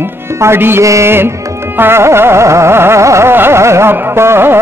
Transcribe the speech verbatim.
அடியேன் அப்பா